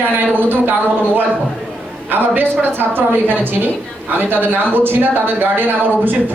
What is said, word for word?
অন্যতম কারণ হলো মোবাইল ফোন। আমার বেশ কটা ছাত্র আমি এখানে চিনি, আমি তাদের নাম বলছি না, তাদের গার্ডিয়ান আমার অফিসের